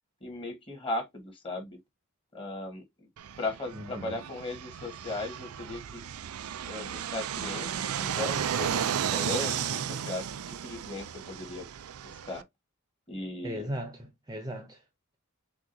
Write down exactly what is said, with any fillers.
e meio que rápido, sabe? Um, para fazer Uhum. trabalhar com redes sociais, eu teria que uh, buscar clientes, igual você falou, redes sociais, que tipo de cliente eu poderia buscar? É, E exato, é exato.